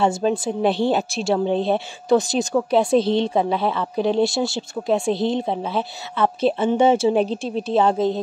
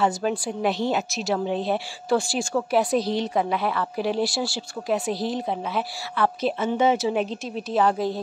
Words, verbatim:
husband से नहीं अच्छी जम रही है तो उस चीज़ को कैसे हील करना है, आपके रिलेशनशिप्स को कैसे हील करना है, आपके अंदर जो नेगेटिविटी आ गई है